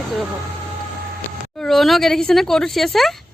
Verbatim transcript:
ৰৌনক দেখিছেনে ক'ত উঠি আছে?